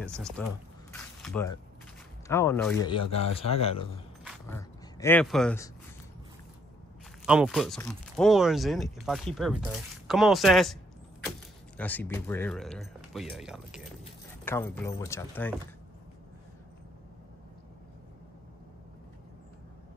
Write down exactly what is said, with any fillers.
and stuff. But I don't know yet, y'all guys. I gotta, and plus, I'm gonna put some horns in it if I keep everything. Come on, Sassy. I see Big Red right there. But yeah, y'all look at me. Comment below what y'all think.